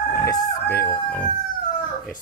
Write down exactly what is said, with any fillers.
S B O